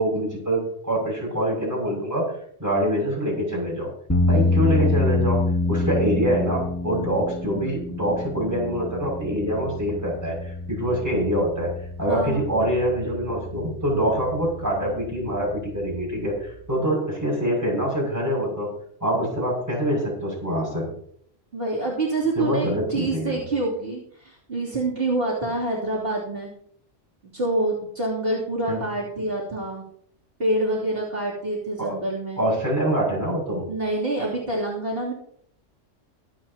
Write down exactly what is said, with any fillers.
Municipal corporation को call किया ना, बोल दूंगा गाड़ी में से उसको लेके चले जाओ। भाई क्यों लेके चले जाओ, उसका एरिया है ना, और डॉग्स जो भी डॉग से कोई भी एनिमल होता है ना अपने एरिया में सेफ रहता है क्योंकि वो उसका एरिया होता है। अगर आप किसी और एरिया में भेजोगे ना उसको तो डॉग्स आपको बहुत काटा पीटी मारा पीटी करेंगे, ठीक है। तो तो इसलिए सेफ है ना, उसका घर है वो, तो आप उससे आप कैसे भेज सकते हो उसको वहाँ से। वही अभी जैसे ये तूने बहुत एक गलत चीज चीज है। देखी होगी, रिसेंटली हुआ था हैदराबाद में, जो जंगल पूरा क्या काट दिया था, पेड़ वगैरह काट दिए थे जंगल में। ऑस्ट्रेलिया में काटे ना वो तो। नहीं नहीं, अभी तेलंगाना में।